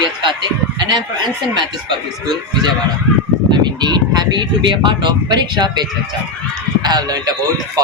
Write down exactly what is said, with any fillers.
Karthik, and I am from Anson Matthews Public School, Vijayawada. I am indeed happy to be a part of Pariksha Pe Charcha. I have learnt about